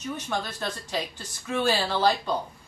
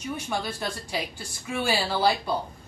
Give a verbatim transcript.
Jewish mothers does it take to screw in a light bulb?